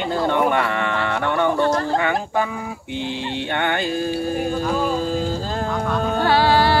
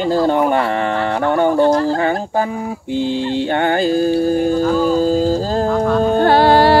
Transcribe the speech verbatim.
nơ nong là nong nong đồng hàng pan pì ai